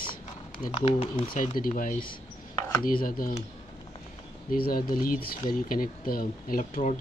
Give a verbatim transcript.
that go inside the device. These are the these are the leads where you connect the electrodes